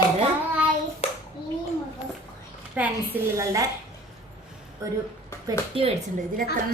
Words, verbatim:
പെൻസിലുകളുടെ ഒരു പെട്ടി മേടിച്ചിട്ടുണ്ട്. ഇതിലെത്ര